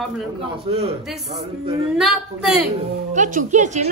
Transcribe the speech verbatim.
This is nothing.